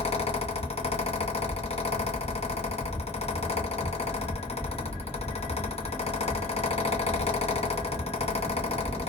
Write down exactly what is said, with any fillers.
(no speech)